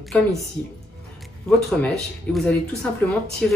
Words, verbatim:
comme ici votre mèche et vous allez tout simplement tirer